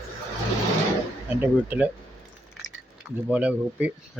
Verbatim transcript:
എൻ്റെ വീട്ടിൽ ഇതുപോലെ ഗ്രൂപ്പിൽ